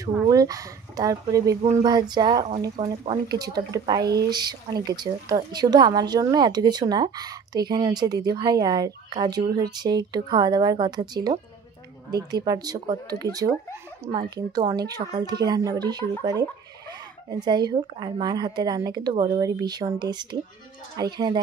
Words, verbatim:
ঝোল, তারপরে বেগুন ভাজা, অনেক অনেক অনেক কিছু, তারপরে পায়েস, অনেক কিছু। তো শুধু আমার জন্য এত কিছু না, তো এখানে হচ্ছে দিদিভাই আর কাজুর হচ্ছে একটু খাওয়া দাওয়ার কথা ছিল। দেখতেই পাচ্ছ কত কিছু। মা কিন্তু অনেক সকাল থেকে রান্নাবাড়ি শুরু করে। যাই হোক, আর মার হাতে রান্না কিন্তু বরাবরই ভীষণ টেস্টি। আর এখানে